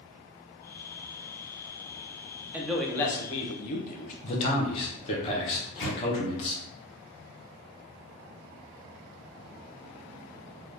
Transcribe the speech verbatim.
And knowing less of me than you do. The Tommies, their packs, and accoutrements.